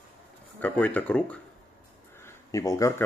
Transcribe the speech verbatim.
какой-то круг, и болгарка